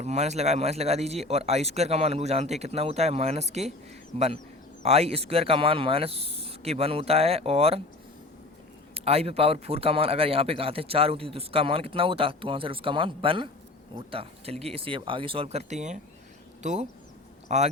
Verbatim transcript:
Minus लगा minus लगा दीजिए। और आई स्क्वायर का मान हम लोग जानते हैं कितना होता है, माइनस के वन। आई स्क्वायर का मान माइनस के वन होता है। और आई पे पावर फोर का मान अगर यहाँ पे घात है चार होती तो उसका मान कितना होता, तो आंसर उसका मान वन होता। चलिए इसे अब आगे सॉल्व करते हैं। तो